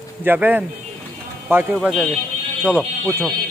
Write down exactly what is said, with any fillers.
যাবেন? পার্কের বাজারে চলো, উঠো।